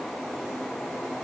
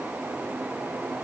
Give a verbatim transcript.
(no speech)